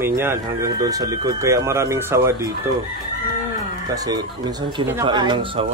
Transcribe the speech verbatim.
Yan, hanggang doon sa likod. Kaya maraming sawa dito. Kasi minsan kinakain ng sawa.